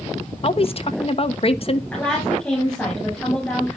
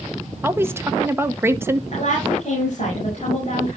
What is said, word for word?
Always talking about grapes and At last we came in sight of a tumble-down